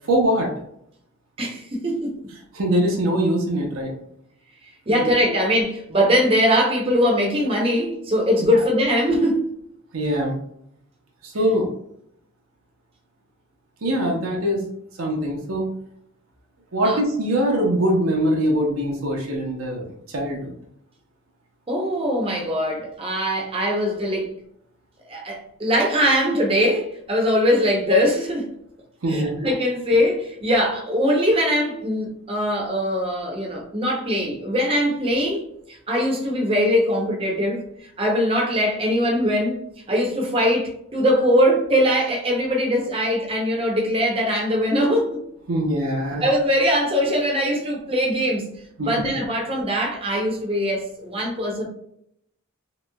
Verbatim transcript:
For what? There is no use in it, right? Yeah, correct. I mean, but then there are people who are making money, so it's good for them. Yeah. So, yeah, that is something. So, what is your good memory about being social in the childhood? Oh my God. I I was the, like like I am today. I was always like this. Yeah. I can say, yeah, only when I'm, mm, uh, uh, you know, not playing. When I'm playing, I used to be very competitive. I will not let anyone win. I used to fight to the core till I everybody decides and you know declare that I'm the winner. I Yeah. was very unsocial when I used to play games. But then apart from that, I used to be yes one person